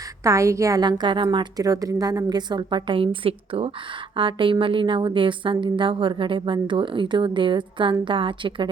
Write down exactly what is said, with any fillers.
ತಾಯಿಗೆ ಅಲಂಕಾರ ಮಾಡ್ತಿರೋದ್ರಿಂದ ನಮಗೆ ಸ್ವಲ್ಪ ಟೈಮ್ ಸಿಕ್ತು. ಆ ಟೈಮಲ್ಲಿ ನಾವು ದೇವಸ್ಥಾನದಿಂದ ಹೊರಗಡೆ ಬಂದು, ಇದು ದೇವಸ್ಥಾನದ ಆಚೆ ಕಡೆ